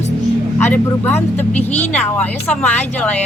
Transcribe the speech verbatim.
ada perubahan tetap dihina, wah ya sama aja lah ya.